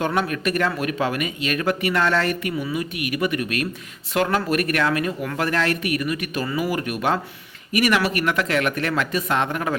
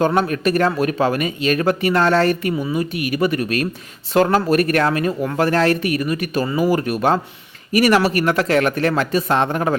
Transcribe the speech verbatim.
സ്വർണം എട്ട് ഗ്രാം ഒരു പവന് എഴുപത്തി നാലായിരത്തി മുന്നൂറ്റി ഇരുപത് രൂപയും സ്വർണം ഒരു ഗ്രാമിന് ഒമ്പതിനായിരത്തി ഇരുന്നൂറ്റി തൊണ്ണൂറ് രൂപ. ഇനി നമുക്ക് ഇന്നത്തെ കേരളത്തിലെ മറ്റ് സാധനങ്ങളുടെ